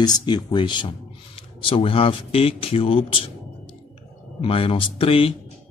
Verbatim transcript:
this equation. So we have a cubed minus three